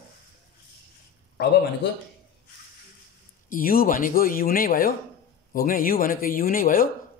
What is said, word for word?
अब भनेको u भनेको u नै भयो हो कि यु भनेको u नै भयो